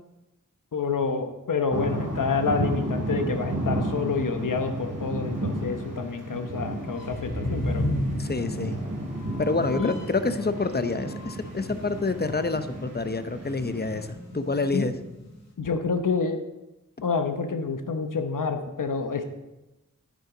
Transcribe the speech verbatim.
Pero, pero bueno, está la limitante de que vas a estar solo y odiado por todos, entonces eso también causa, causa afectación, pero Sí, sí. Pero bueno, yo creo, creo que sí soportaría esa, esa, esa parte de Terraria la soportaría, creo que elegiría esa. ¿Tú cuál eliges? yo creo que, bueno, a mí porque me gusta mucho el mar, pero es